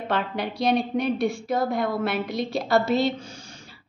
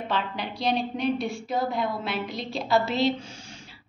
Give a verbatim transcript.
partner की, and इतने disturb है वो मेंटली कि अभी